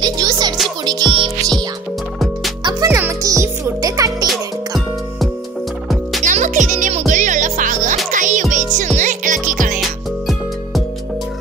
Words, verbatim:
Juice അടിച്ച് കുടിക്കുകയും ചെയ്യാം. അപ്പൊ നമുക്ക് ഈ ഫ്രൂട്ട് കട്ട് ചെയ്തെടുക്കാം. നമുക്ക് ഇതിന്റെ മുകളിലുള്ള ഭാഗം കൈ ഉപയോഗിച്ച് ഒന്ന് ഇളക്കി കളയാം.